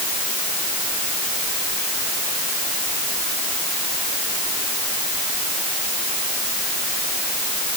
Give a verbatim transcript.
(no speech)